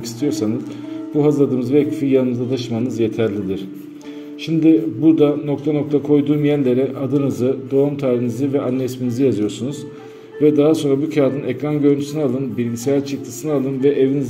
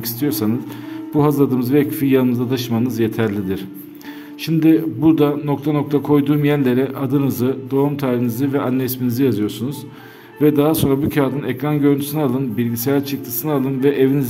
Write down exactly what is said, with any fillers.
istiyorsanız bu hazırladığımız vekfi yanınızda taşımanız yeterlidir. Şimdi burada nokta nokta koyduğum yerlere adınızı, doğum tarihinizi ve anne isminizi yazıyorsunuz. Ve daha sonra bu kağıdın ekran görüntüsünü alın, bilgisayar çıktısını alın ve eviniz